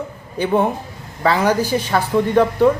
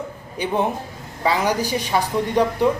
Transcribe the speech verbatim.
এবং বাংলাদেশের স্বাস্থ্য অধিদপ্তর